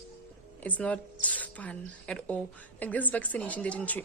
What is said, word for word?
It's not fun at all. Like, this vaccination didn't